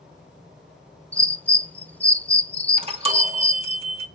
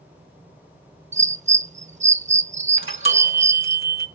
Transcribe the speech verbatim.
(no speech)